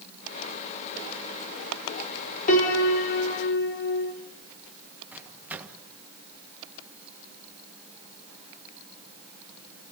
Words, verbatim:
(no speech)